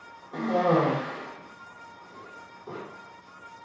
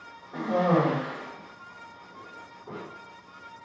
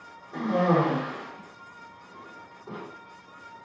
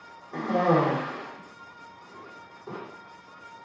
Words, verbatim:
Hmm.